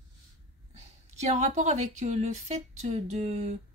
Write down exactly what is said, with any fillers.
qui a un rapport avec le fait de